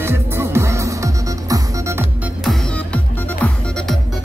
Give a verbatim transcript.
(no speech)